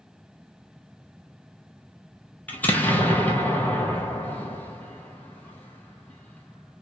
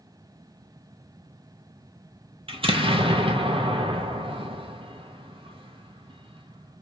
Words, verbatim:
(no speech)